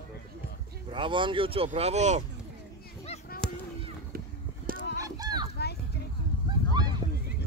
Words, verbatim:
Bravo Angelčo, bravo!